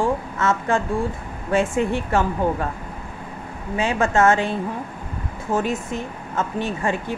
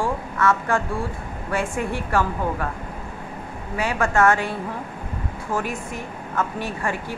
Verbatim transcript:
तो आपका दूध वैसे ही कम होगा। मैं बता रही हूँ थोड़ी सी अपनी घर की